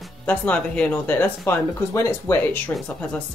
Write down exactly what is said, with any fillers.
that's neither here nor there. That's fine, because when it's wet it shrinks up, as I said.